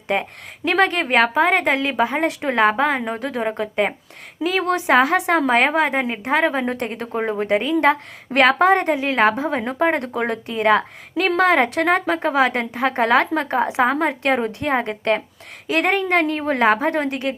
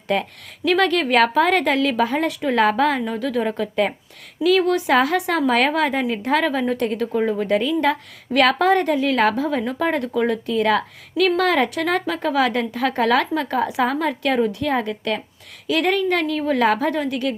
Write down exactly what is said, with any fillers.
ನಿಮಗೆ ವ್ಯಾಪಾರದಲ್ಲಿ ಬಹಳಷ್ಟು ಲಾಭ ಅನ್ನೋದು ದೊರಕುತ್ತೆ. ನೀವು ಸಾಹಸಮಯವಾದ ನಿರ್ಧಾರವನ್ನು ತೆಗೆದುಕೊಳ್ಳುವುದರಿಂದ ವ್ಯಾಪಾರದಲ್ಲಿ ಲಾಭವನ್ನು ಪಡೆದುಕೊಳ್ಳುತ್ತೀರಾ. ನಿಮ್ಮ ರಚನಾತ್ಮಕವಾದಂತಹ ಕಲಾತ್ಮಕ ಸಾಮರ್ಥ್ಯ ವೃದ್ಧಿಯಾಗುತ್ತೆ. ಇದರಿಂದ ನೀವು ಲಾಭದೊಂದಿಗೆ